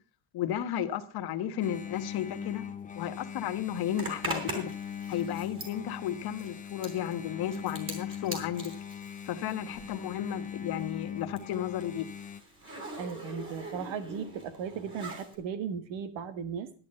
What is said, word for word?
وده هيأثّر عليه في إن الناس شايفاه كده، وهيأثّر عليه إنه هينجح بعد كده، هيبقى عايز ينجح ويكمّل الصورة دي عند الناس وعند نَفْسه وعندِك، ففعلًا حتّة مهمة ب يعني لفتِ نظري ليها. أيوه فاهماكِ، هي بصراحة دي بتبقى كويسة جدًا إني خدت بالي إن في بعض الناس